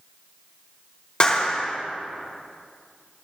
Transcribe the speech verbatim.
(no speech)